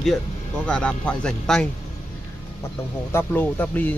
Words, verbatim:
điện, có cả đàm thoại rảnh tay, mặt đồng hồ tắp lô tắp ly